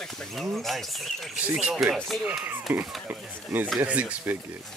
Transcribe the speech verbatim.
Nice. Six packs. Nesse é six pack.